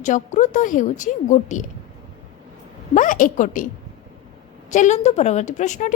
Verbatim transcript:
ଯକୃତ ହେଉଛି ଗୋଟିଏ ବା ଏକଟି। ଚାଲନ୍ତୁ ପରବର୍ତ୍ତୀ ପ୍ରଶ୍ନଟି